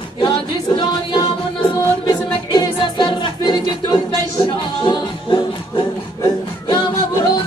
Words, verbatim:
يا دستور يا منور باسمك عيسى صرح في الجد والبشار.